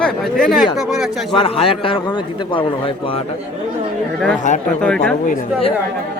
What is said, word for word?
হাজার টাকার কমে দিতে পারবো না ভাই পাওয়াটা, হাজার টাকা পারবোই না।